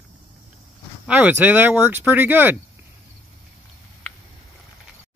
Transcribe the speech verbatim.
I would say that works pretty good.